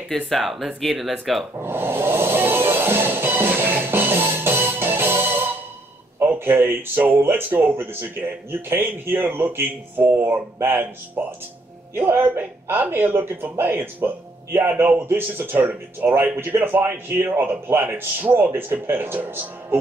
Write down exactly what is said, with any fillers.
Check this out. Let's get it. Let's go. Okay, so let's go over this again. You came here looking for man's butt. You heard me. I'm here looking for man's butt. Yeah, no, this is a tournament, alright? What you're gonna find here are the planet's strongest competitors.